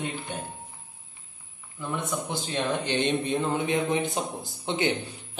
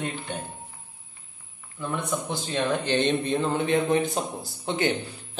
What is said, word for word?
ten. നമ്മൾ suppose ചെയ്യാണ് എയും ബിയും നമ്മൾ V are going to suppose. Okay,